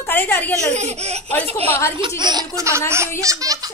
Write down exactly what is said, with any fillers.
करे जा रही है लड़की और इसको बाहर की चीजें बिल्कुल मना की हुई है।